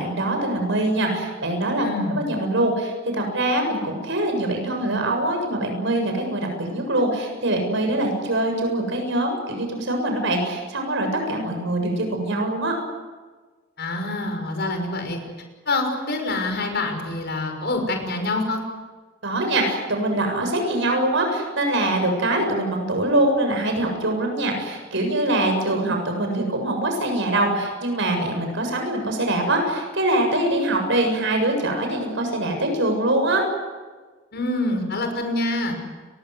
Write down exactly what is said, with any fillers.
Bạn đó tên là My nha, bạn đó là học ở nhà mình luôn. Thì thật ra á, mình cũng khá là nhiều bạn thân người ở Âu á, nhưng mà bạn My là cái người đặc biệt nhất luôn. Thì bạn My đó là chơi chung một cái nhóm, kiểu như, trong xóm mình đó bạn, xong á rồi tất cả mọi người đều chơi cùng nhau luôn á. À, hóa ra là như vậy. Nhưng mà không biết là hai bạn thì là có ở cạnh nhà nhau không? Có nha, tụi mình là ở sát nhà nhau luôn á, nên là được cái là tụi mình bằng tuổi luôn nên là hay đi học chung lắm nha. Kiểu như là, trường học tụi mình thì cũng hổng có xa nhà đâu, nhưng mà mẹ mình có sắm cho mình con xe đạp á, cái là tới giờ đi học đi, hai đứa chở nhau trên con xe đạp tới trường luôn á. Ừm, khá là thân nha.